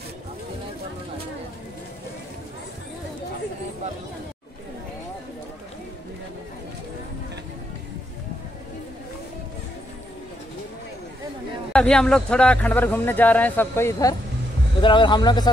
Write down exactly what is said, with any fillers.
अभी हम लोग थोड़ा खंडवर घूमने जा रहे हैं, सबको इधर उधर, और हम लोग के साथ